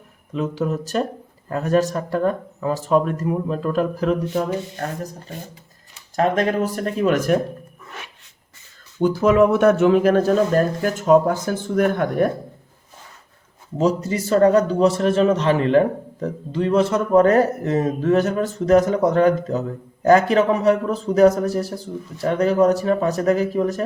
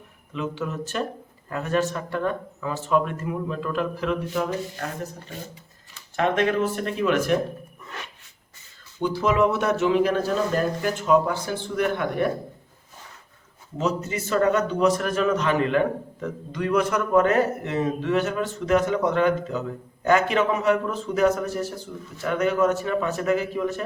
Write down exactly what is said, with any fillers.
তাহলে উত্তর হচ্ছে এক হাজার ষাট টাকা আমার স্ববৃদ্ধিমূল, মানে টোটাল ফেরত দিতে হবে এক হাজার ষাট টাকা। চার দাগের কোশ্চেনটা কি বলেছে, উৎপলবাবু তার জমি কেনার জন্য ব্যাংক থেকে ছ পার্সেন্ট সুদের হারে বত্রিশশো টাকা দু বছরের জন্য ধার নিলেন। তো দুই বছর পরে দুই বছর পরে সুদে আসলে কত টাকা দিতে হবে। একই রকমভাবে পুরো সুদে আসলে চেয়েছে। চার দাগে করাচ্ছি না, পাঁচের দাগে কি বলেছে,